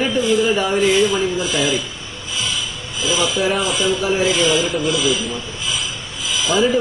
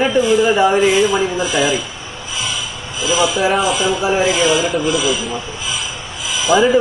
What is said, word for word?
പതിനെട്ട് വീടുകൾ രാവിലെ ഏഴ് മണി മുതൽ കയറി. ഒരു പത്തര പത്തേ മുക്കാൽ വരെയൊക്കെ പതിനെട്ട് വീട് പോയിട്ട് മാസം. പതിനെട്ട്